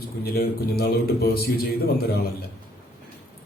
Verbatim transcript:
കുഞ്ഞില് കുഞ്ഞുനാൾ തൊട്ട് പെർസ്യൂ ചെയ്ത് വന്ന ഒരാളല്ല.